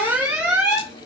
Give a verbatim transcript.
(no speech)